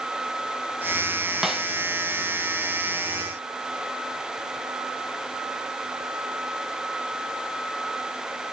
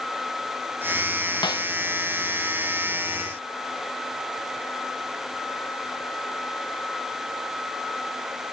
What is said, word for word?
(no speech)